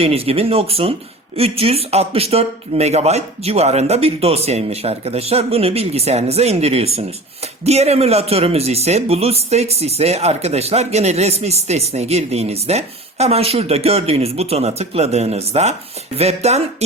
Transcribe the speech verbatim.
Gördüğünüz gibi Nox'un üç yüz altmış dört megabayt civarında bir dosyaymış arkadaşlar. Bunu bilgisayarınıza indiriyorsunuz. Diğer emülatörümüz ise BlueStacks ise arkadaşlar gene resmi sitesine girdiğinizde hemen şurada gördüğünüz butona tıkladığınızda webten